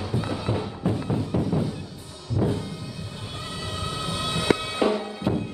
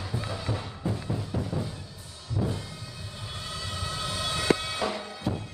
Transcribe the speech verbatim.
(no speech)